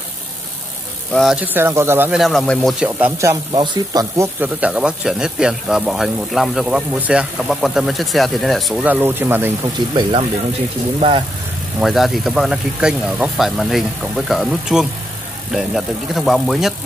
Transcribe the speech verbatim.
Và chiếc xe đang có giá bán bên em là mười một triệu tám trăm, bao ship toàn quốc cho tất cả các bác chuyển hết tiền và bảo hành một năm cho các bác mua xe. Các bác quan tâm đến chiếc xe thì liên hệ số Zalo trên màn hình không chín bảy lăm bảy không chín chín bốn ba. Ngoài ra thì các bác đăng ký kênh ở góc phải màn hình cộng với cả ấn nút chuông để nhận được những cái thông báo mới nhất